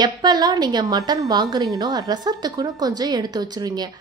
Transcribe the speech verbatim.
எப்பெல்லாம் நீங்கள் மட்டன் வாங்குறீங்களோ ரசத்துக்குன்னு கொஞ்சம் எடுத்து வச்சுருவீங்க.